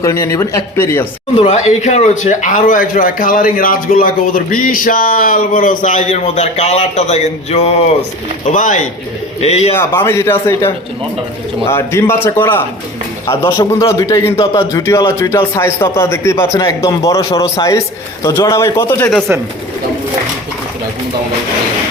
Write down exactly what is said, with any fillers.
করে নিয়ে নেবেন অ্যাকুয়ারিয়াস। বন্ধুরা এইখানে রয়েছে আরো একটা কালারিং রাজগোল্লা কবুতর, বিশাল বড় সাইজের মধ্যে, আর কালারটা দেখেন জোস। ও ভাই এই বামে যেটা আছে এটা ডিম বাচ্চা করা। আর দর্শক বন্ধুরা দুইটাই কিন্তু আপনার জুটিওয়ালা চুইটাল, সাইজ তো আপনারা দেখতেই পাচ্ছেন একদম বড় সড়ো সাইজ। তো জোড়া ভাই কত চাইতেছেন?